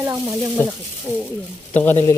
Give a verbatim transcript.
Alam mo, yung malaki. Oo, yan. Itong kanila